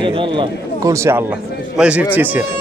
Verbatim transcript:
الله كلشي على الله الله يجيب التيسير.